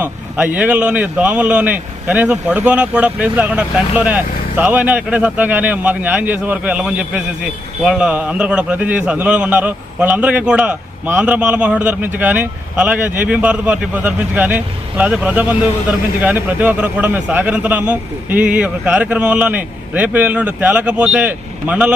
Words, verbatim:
ఆ ఈగల్లోని దోమల్లోని కనీసం పడుకోనకు కూడా ప్లేస్ లేకుండా టెంట్లోనే సావైనా ఇక్కడే సత్తాం కానీ మాకు న్యాయం చేసే వరకు వెళ్ళమని చెప్పేసి వాళ్ళు అందరూ కూడా ప్రతినిధి చేసి అందులోనే ఉన్నారు. వాళ్ళందరికీ కూడా మా ఆంధ్ర మాలమహోడు తరపు నుంచి కానీ అలాగే జేబీ భారత పార్టీ తరపు నుంచి కానీ అలాగే ప్రజాబంధు తరపు నుంచి కానీ ప్రతి ఒక్కరు కూడా మేము సహకరించున్నాము. ఈ యొక్క కార్యక్రమంలోని రేపు ఎల్లుండి తేలకపోతే మండలం